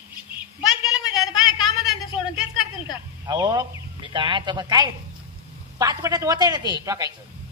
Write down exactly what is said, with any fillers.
बंद केलं म्हणजे आता बाय कामधंदे सोडून तेच करतील का? अहो मी काय तर काय पाच मिनिटात होत आहे ना ते टाकायचं.